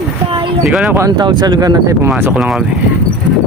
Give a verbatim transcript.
Hindi ko alam kung ang tawag sa lugar natin. Pumasok lang kami.